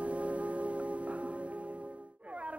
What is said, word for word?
We're out of